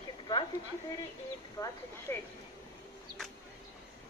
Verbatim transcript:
двадцать четыре и двадцать шесть.